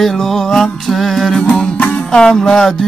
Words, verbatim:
Elo am cerbun, am la